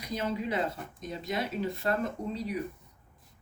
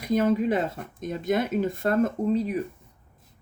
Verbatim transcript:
triangulaire. Il y a bien une femme au milieu.